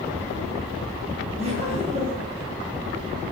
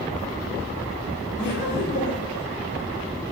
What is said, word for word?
(no speech)